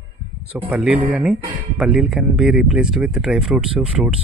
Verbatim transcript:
so పల్లీలు కానీ పల్లీలు can be replaced with dry fruits fruits